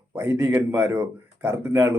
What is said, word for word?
വൈദികന്മാരോ കർദിനാൾ